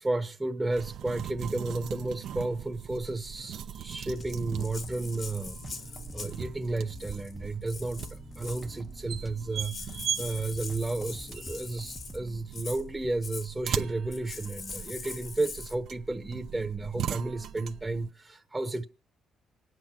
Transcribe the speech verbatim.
Fast food has quietly become one of the most powerful forces shaping modern uh, uh, eating lifestyle, and it does not announce itself as a, uh, as a lou- as, as loudly as a social revolution, and uh, yet it influences how people eat and uh, how families spend time, how cities